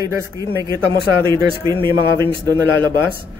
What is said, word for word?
Radar screen, may kita mo sa radar screen, may mga rings doon na lalabas.